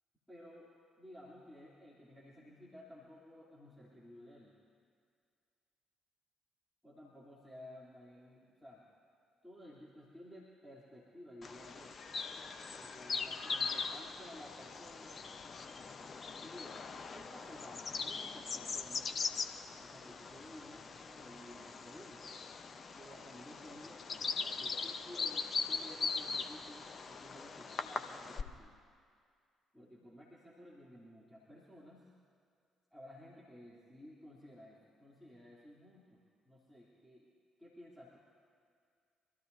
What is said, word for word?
pero digamos que el que tenga que sacrificar tampoco es un ser querido de él, o tampoco sea, nadie- o sea, todo es de cuestión de perspectiva, diría yo, porque la, la importancia de la persona, y mire, esta ciudad, muchas personas el sacrificio de niños se olvidan de uno, que también depende de qué quieres, cómo es ese sacrificio y cómo es aceptar ese sacrificio. Porque por más que sea por el bien de muchas personas, habrá gente que sí considera eso, considera eso injusto. No sé, ¿qué, qué piensas tú?